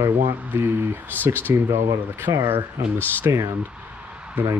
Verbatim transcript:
I want the sixteen valve out of the car on the stand, then I